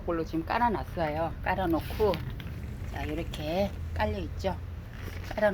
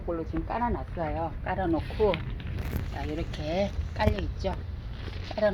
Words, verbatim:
이걸로 지금 깔아놨어요. 깔아놓고 자 이렇게 깔려 있죠.